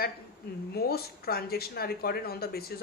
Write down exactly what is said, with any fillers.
that most transactions are recorded on the basis